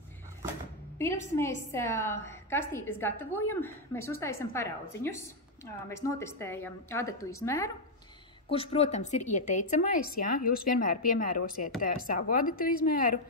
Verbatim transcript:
Pirms mēs kastītes gatavojam, mēs uztaisam paraudziņus. Mēs notestējam adatu izmēru, kurš, protams, ir ieteicamais. Ja? Jūs vienmēr piemērosiet savu adatu izmēru.